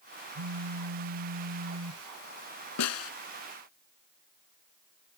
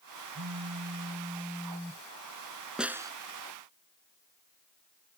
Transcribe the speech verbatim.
(no speech)